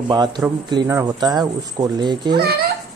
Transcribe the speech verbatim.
bathroom cleaner होता है उसको लेके